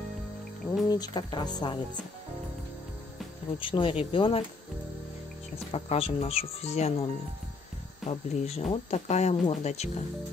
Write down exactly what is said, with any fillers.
Умничка, красавица. Ручной ребенок. Сейчас покажем нашу физиономию поближе. Вот такая мордочка.